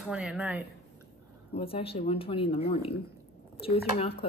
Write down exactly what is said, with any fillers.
twenty at night. Well, it's actually one twenty in the morning. Chew with your mouth closed.